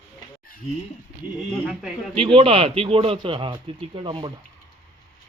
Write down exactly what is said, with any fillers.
ही ती गोड आहे ती गोडच हा ती तिखट आंबट